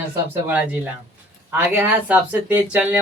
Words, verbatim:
सबसे बड़ा जिला। आगे है सबसे तेज चलने